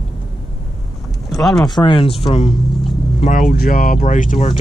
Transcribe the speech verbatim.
A lot of my friends from my old job where I used to work